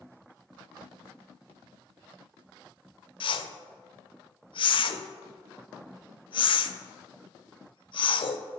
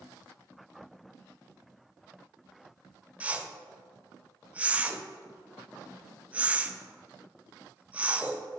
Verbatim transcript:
(no speech)